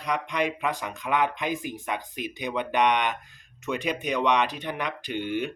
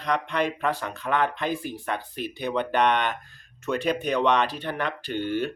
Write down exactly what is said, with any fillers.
ครับไพ่พระสังฆราชไพ่สิ่งศักดิ์สิทธิ์เทวดาถวยเทพเทวาที่ท่านนับถือ